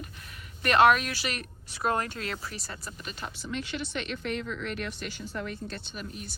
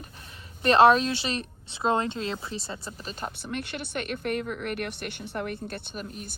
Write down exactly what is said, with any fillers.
They are usually scrolling through your presets up at the top, so make sure to set your favorite radio stations, that way you can get to them easy.